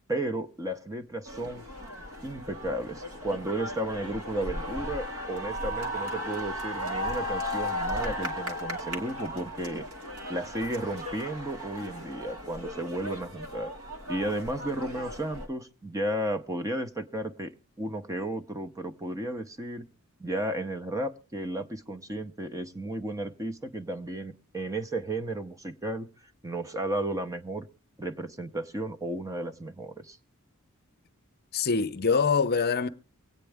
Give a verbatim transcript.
pero las letras son impecables. Cuando él estaba en el grupo de Aventura, honestamente no te puedo decir ni una canción mala que él tenga con ese grupo, porque la sigue rompiendo hoy en día cuando se vuelven a juntar. Y además de Romeo Santos, ya podría destacarte uno que otro, pero podría decir ya en el rap que el Lápiz Consciente es muy buen artista, que también en ese género musical nos ha dado la mejor representación o una de las mejores. Sí, yo verdaderamente